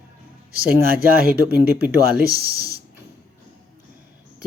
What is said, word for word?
sengaja hidup individualis.